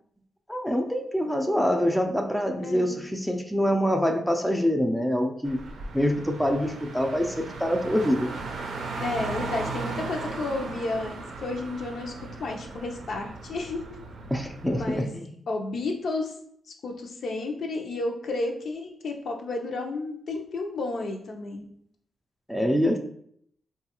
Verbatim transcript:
Ah, é um tempinho razoável, já dá pra dizer o suficiente que não é uma vibe passageira, né? É algo que, mesmo que tu pare de escutar, vai sempre estar na tua vida. É, é verdade, tem muita coisa que eu ouvia antes que hoje em dia eu não escuto mais, tipo Restart. Mas, ó, Beatles escuto sempre e eu creio que K-pop vai durar um tempinho bom aí também. É, e